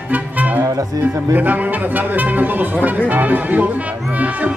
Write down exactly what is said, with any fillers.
Ahora sí, muy buenas tardes, tengan todos ustedes, amigos.